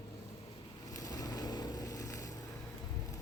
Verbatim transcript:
(no speech)